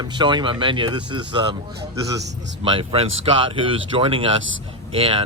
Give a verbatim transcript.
I'm showing my menu. This is um, this is my friend Scott who's joining us, and